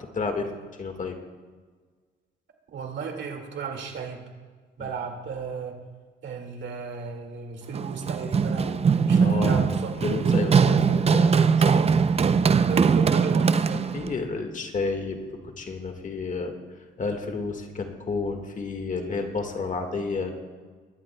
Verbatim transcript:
كنت بتلعب ايه في الكوتشينه طيب؟ والله إيه، كنت بلعب الشايب، بلعب آه، ال- آه، الفلوس تقريبا، أو مش فاكر اللعبة اه، بالظبط. فلوس، ايوه. أنت إيه كنت بتلعب؟ في الشاي بالكوتشينه، في آه، الفلوس، في كتكون، في اللي هي البصره العاديه.